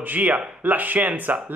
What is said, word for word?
la scienza,